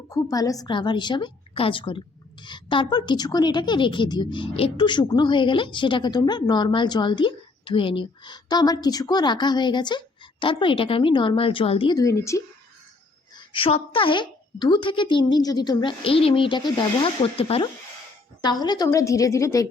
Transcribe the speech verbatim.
খুব ভালো স্ক্রাবার হিসাবে কাজ করে। তারপর কিছুক্ষণ এটাকে রেখে দিও, একটু শুকনো হয়ে গেলে সেটাকে তোমরা নর্মাল জল দিয়ে ধুয়ে নিও। তো আমার কিছুক্ষণ রাখা হয়ে গেছে, তারপর এটাকে আমি নর্মাল জল দিয়ে ধুয়ে নিচ্ছি। সপ্তাহে দু থেকে তিন দিন যদি তোমরা এই রেমেডিটাকে ব্যবহার করতে পারো, তাহলে তোমরা ধীরে ধীরে দেখবে